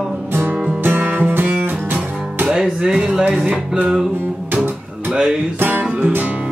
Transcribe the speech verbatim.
Lazy, lazy blue, lazy blue.